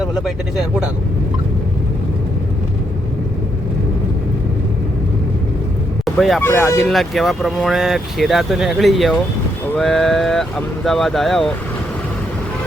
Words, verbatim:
Vallabhbhai international airport आलो. ભાઈ આપણે આદિલના કહેવા પ્રમાણે ખેડા તો નીકળી ગયો, હવે અમદાવાદ આવ્યા હો.